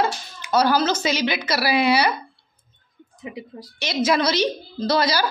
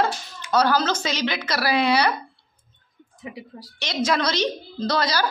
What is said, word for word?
और हम लोग सेलिब्रेट कर रहे हैं एक जनवरी दो हजार